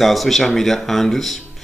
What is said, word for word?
our social media handles.